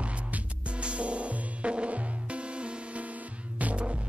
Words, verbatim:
(no speech)